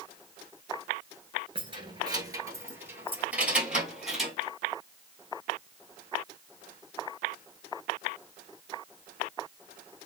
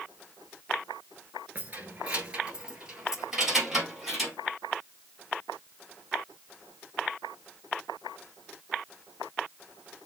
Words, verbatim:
(no speech)